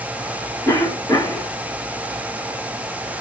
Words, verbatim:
(no speech)